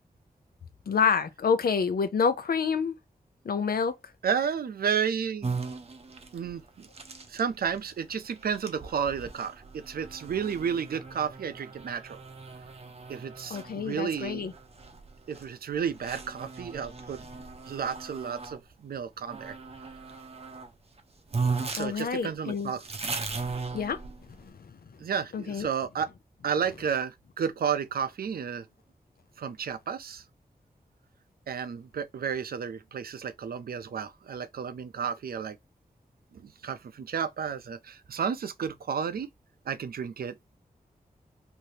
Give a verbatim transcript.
Black. Okay, with no cream, no milk. Uh, very. Mm, sometimes it just depends on the quality of the coffee. It's, if it's really, really good coffee, I drink it natural. If it's Okay, that's really, great. if it's really bad coffee, I'll put lots and lots of milk on there. So All it just right. depends on the And quality. yeah. Yeah. Okay. So I I like a good quality coffee uh, from Chiapas and v- various other places like Colombia as well. I like Colombian coffee. I like coffee from Chiapas. Uh, as long as it's good quality, I can drink it